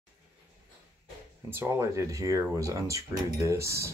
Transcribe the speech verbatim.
And so all I did here was unscrew this